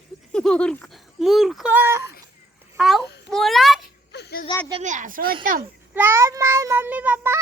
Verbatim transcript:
મૂર્ખ મૂર્ખો આવું બોલાય તો તમે હસો તમ સાહેબ મારી મમ્મી પપ્પા